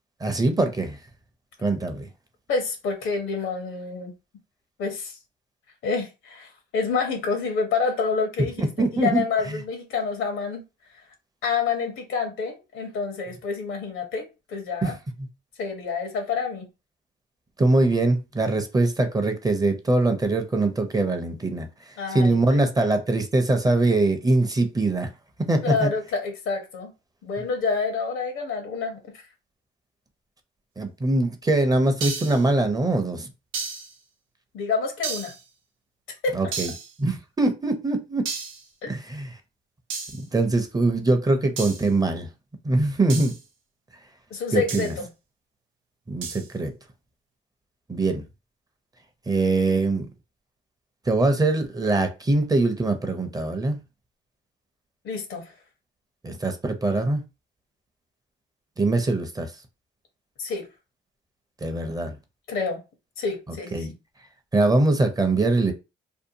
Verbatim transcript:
¿Así? ¿Por qué? Cuéntame. Pues porque el limón, pues, eh, es mágico, sirve para todo lo que dijiste. Y además los mexicanos aman, aman el picante, entonces, pues imagínate, pues ya sería esa para mí. Tú muy bien, la respuesta correcta es de todo lo anterior con un toque de Valentina. Sin Ay, limón bueno. hasta la tristeza sabe insípida. Claro, cla- exacto. Bueno, ya era hora de ganar una. Mm, Que nada más tuviste una mala, ¿no? O dos. Digamos que una. Ok. Entonces cu- yo creo que conté mal. Es un ¿Qué opinas? secreto. Un secreto. Bien. Eh, Te voy a hacer la quinta y última pregunta, ¿vale? Listo. ¿Estás preparada? Dime si lo estás. Sí, De verdad. creo. Sí, sí, Ok. sí, sí. Mira, vamos a cambiar el